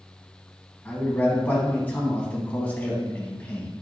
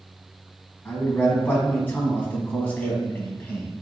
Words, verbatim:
I would rather bite me tongue off than cause Eric any pain.